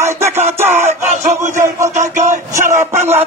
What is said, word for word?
দেখা যায় সবুজের পতাকায় সারা বাংলা